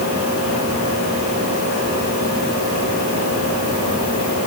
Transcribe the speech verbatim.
(no speech)